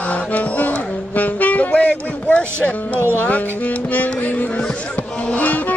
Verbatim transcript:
The way we worship Moloch.